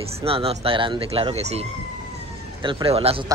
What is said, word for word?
No, no, está grande, claro que sí. El frijolazo está